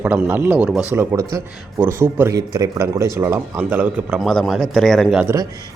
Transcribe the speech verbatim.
படம் நல்ல ஒரு வசூலை கொடுத்த ஒரு சூப்பர் ஹிட் திரைப்படம் கூட சொல்லலாம். அந்த அளவுக்கு பிரமாதமாக திரையரங்கு அதிர